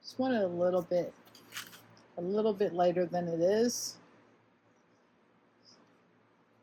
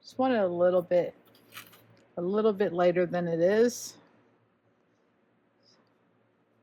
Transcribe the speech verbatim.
Just want it a little bit, a little bit lighter than it is.